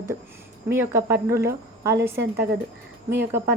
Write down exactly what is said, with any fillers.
మీ యొక్క పనుల్లో ఆలస్యం తగదు. మీ యొక్క